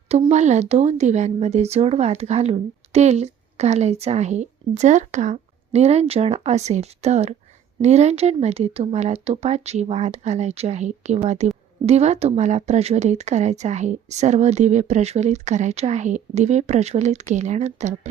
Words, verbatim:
तुम्हाला दोन दिव्यांमध्ये जोडवात घालून तेल घालायचं आहे. जर का निरंजन असेल तर निरंजनमध्ये तुम्हाला तुपाची वात घालायची आहे किंवा दिवा दिवा तुम्हाला प्रज्वलित करायचा आहे. सर्व दिवे प्रज्वलित करायचे आहे. दिवे प्रज्वलित केल्यानंतर